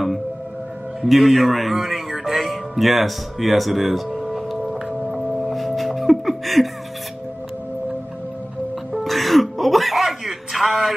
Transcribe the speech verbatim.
Um, give me your ring. Ruining your day? Yes, yes it is. Oh my. Are you tired?